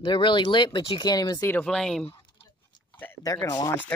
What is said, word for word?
They're really lit, but you can't even see the flame. They're going to launch.